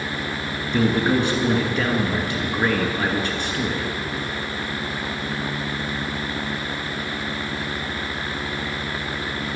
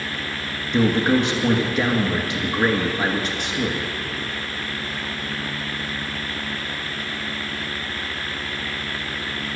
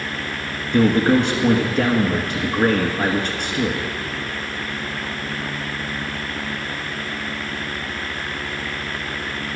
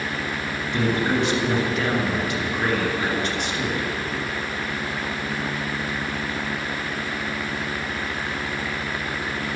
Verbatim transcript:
The ghost pointed downward to the grave by which it stood.